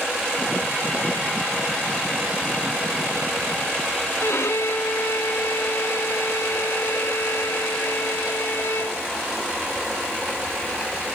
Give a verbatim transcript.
(no speech)